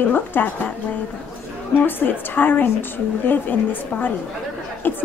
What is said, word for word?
be looked at that way, but mostly it's tiring to live in this body. It's